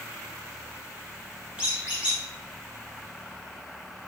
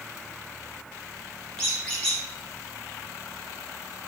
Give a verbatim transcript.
(no speech)